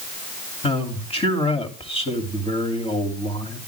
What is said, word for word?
Um, cheer up, said the very old lion.